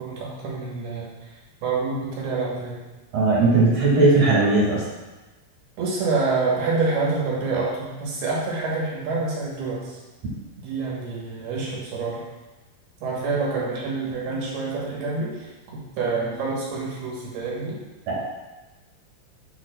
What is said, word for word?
كنت اكتر من ال- مولود بطريقه غبيه. اه انت بتحب ايه في الحلويات اصلا؟ بص انا بحب الحلويات الغربيه اكتر، بس اكتر حاجه بحبها مثلا الدوناتس. دي يعني عشق بصراحه. عارفين لو كان محل غالي شويه فاتح جنبي كنت مخلص كل فلوسي، فاهمني.